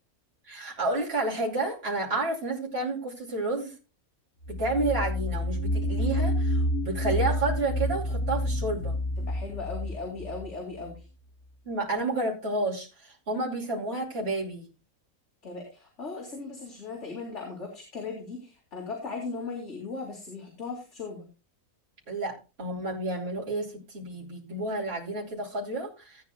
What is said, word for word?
اقولك على حاجه، انا اعرف ناس بتعمل كفته الرز، بتعمل العجينه ومش بتقليها، بتخليها خضرة كده وتحطها في الشوربه. تبقى حلوة قوي قوي قوي قوي قوي. ما انا ما جربتهاش. هما بيسموها كبابي. كباب، اه استني بس عشان انا تقريبا لا ما جربتش الكباب دي. انا جربت عادي ان هم يقلوها بس بيحطوها في شوربه. لا، هما بيعملوا ايه يا ستي، بي- بيجيبوها العجينه كده خضرة،